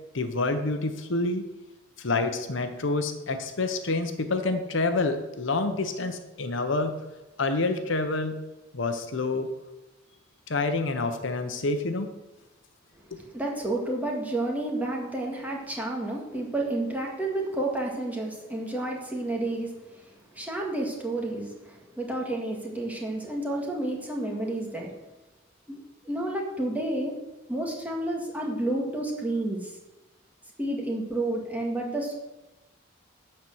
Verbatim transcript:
the world beautifully. Flights, metros, express trains, people can travel long distance in hour. Earlier travel was slow, tiring and often unsafe, you know. That's so true, but journey back then had charm, no? People interacted with co-passengers, enjoyed sceneries, shared their stories without any hesitations, and also made some memories there. You know, like today, most travelers are glued to screens. Speed improved, and but the